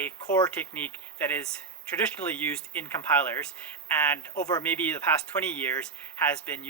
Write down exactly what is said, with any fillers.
a core technique that is traditionally used in compilers, and over maybe the past twenty years has been